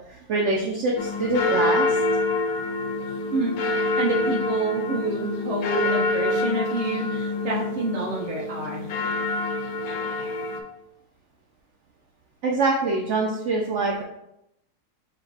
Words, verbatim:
Relationships didn't last. Hmm. And the people who hold a version of you that you no longer are. Exactly, John feels like